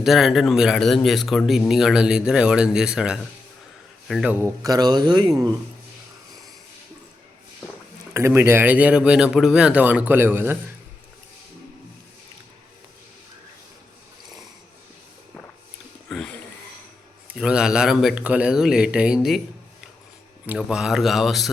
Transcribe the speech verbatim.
ఇద్దరు అంటే నువ్వు మీరు అర్థం చేసుకోండి, ఇన్ని గంటలు ఇద్దరు ఎవడైనా చేస్తాడా అంటే ఒక్కరోజు అంటే మీ డాడీ దగ్గర పోయినప్పుడు అంత అనుకోలేవు కదా. ఈరోజు అలారం పెట్టుకోలేదు, లేట్ అయింది, ఇంకా ఆరు కావస్తుంది.